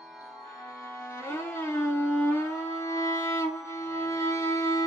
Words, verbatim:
(no speech)